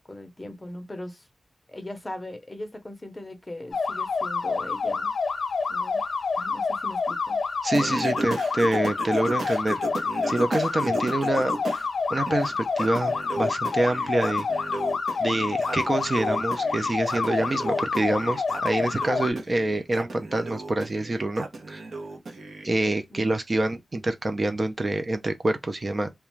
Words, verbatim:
con el tiempo, ¿no? Pero ella sabe, ella está consciente de que sigue siendo ella, ¿no? No sé si me explico. Sí, sí, sí, te, te, te logro entender. Sino que eso también tiene una, una perspectiva bastante amplia de, de qué consideramos que sigue siendo ella misma, porque digamos, ahí en ese caso eh, eran fantasmas, por así decirlo, ¿no? Eh, que los que iban intercambiando entre, entre cuerpos y demás.